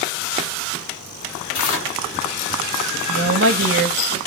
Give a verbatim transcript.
Oh my dear.